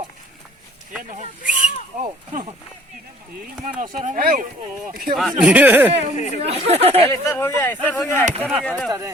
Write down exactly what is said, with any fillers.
Oh. ईमान असर हम। ए, start हो गया, स्टार्ट हो गया, स्टार्ट हो गया।